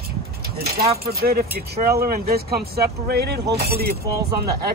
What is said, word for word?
is God forbid if your trailer and this come separated, hopefully it falls on the X